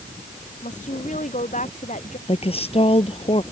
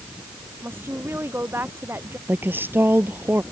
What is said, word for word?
Must you really go back to that job? Like a stalled horse.